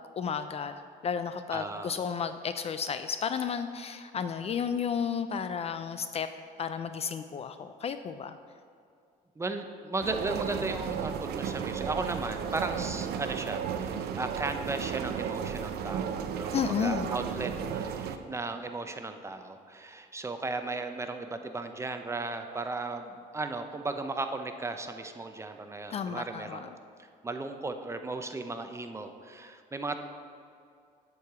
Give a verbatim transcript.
Umaga, lalo na kapag gusto Ah. kong mag-exercise para naman ano, yun yung parang step para magising po ako. Kayo po ba? Well, maga maganda yung mindfulness na basic. Ako naman parang s ano siya, ah, canvas siya ng emosyon ng tao 'no, kumbaga Mm. outlet ng emosyon ng tao. So, kaya may merong iba't ibang genre para ano, kumbaga maka-connect ka sa mismong genre na yun. Tama, Kunwari tama. merong malungkot or mostly mga emo, may mga